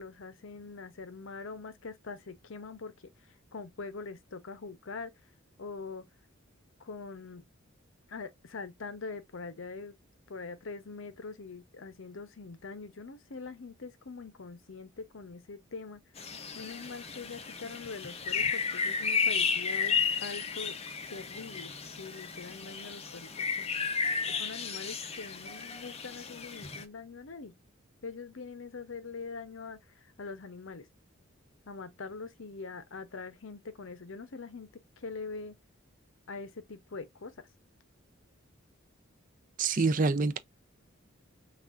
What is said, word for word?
los hacen hacer maromas que hasta se queman porque con fuego les toca jugar, o con a, saltando de por allá de por allá tres metros y haciéndose daño. Yo no sé, la gente es como inconsciente con ese tema. Menos mal que ya quitaron lo de los toros, porque eso sí me parecía algo terrible, que le hicieran daño a los toritos. Son animales que no están haciendo ningún daño a nadie. Ellos vienen es a hacerle daño a, a los animales, a matarlos y a, a atraer gente con eso. Yo no sé la gente que le ve a ese tipo de cosas. Sí, realmente.